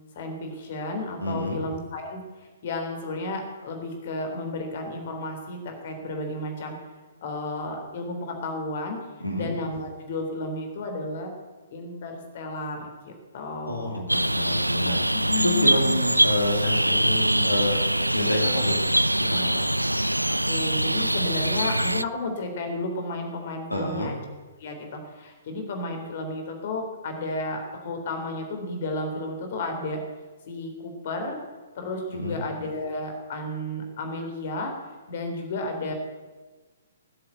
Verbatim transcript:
science fiction atau Mhm. film sains yang sebenarnya lebih ke memberikan informasi terkait berbagai macam, eee, ilmu pengetahuan dan Mhm. nama judul filmnya itu adalah Interstellar gitu. Oh, Interstellar itu. Nah, itu film, eee, science fiction, eee, nyeritain apa tuh? Tentang apa? Oke, jadi sebenarnya mungkin aku mau ceritain dulu pemain-pemain filmnya Heeh. aja ya gitu. Jadi pemain film itu tuh ada tokoh utamanya tuh di dalam film itu tuh ada si Cooper, terus juga Mhm. ada An Amelia dan juga ada